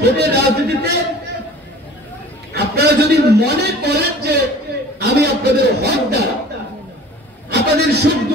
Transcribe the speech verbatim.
ভোটের রাজনীতিতে আপনারা যদি মনে করেন যে আমি আপনাদের হকদার, আপনাদের সুখ